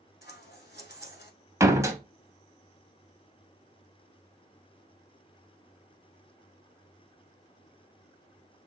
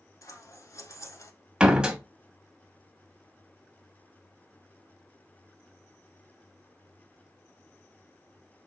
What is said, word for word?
(no speech)